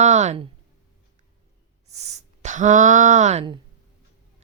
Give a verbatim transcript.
स्थान स्थान